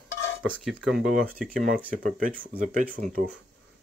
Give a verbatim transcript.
По скидкам было в Тики Максе по пять, за пять фунтов.